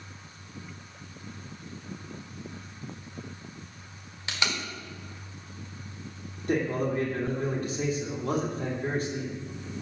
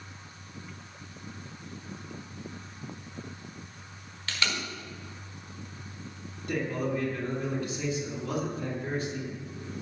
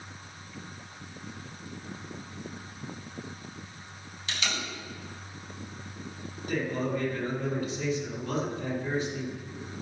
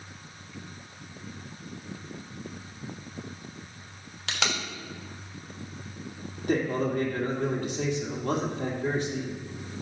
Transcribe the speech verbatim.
Dick, although he had been unwilling to say so, was in fact very steamy.